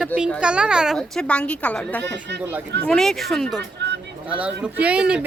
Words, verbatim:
Pink colour আর হচ্ছে বাঙ্গি colour, দেখেন অনেক সুন্দর। যেই নিবে